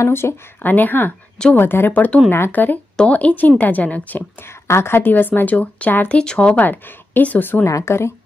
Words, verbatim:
છે અને હા, જો વધારે પડતું ના કરે તો એ ચિંતાજનક છે. આખા દિવસમાં જો ચારથી છ વાર એ સૂસું ના કરે